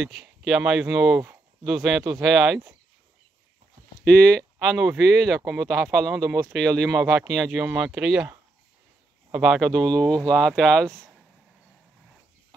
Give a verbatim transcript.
que é mais novo, duzentos reais. E a novilha, como eu estava falando, eu mostrei ali uma vaquinha de uma cria, a vaca do Lu lá atrás.